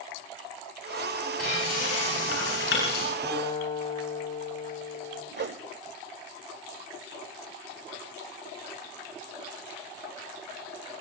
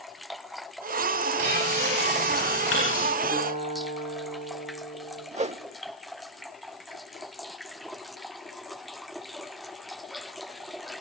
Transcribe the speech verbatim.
(no speech)